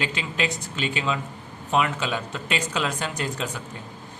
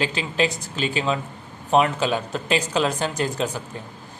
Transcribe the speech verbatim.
Selecting text, clicking on font colour, तो text colour से हम चेंज कर सकते हैं।